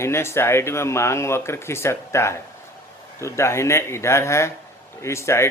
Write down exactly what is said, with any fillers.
दाहिने साइड में मांग वक्र खिसकता है, तो दाहिने इधर है, तो इस साइड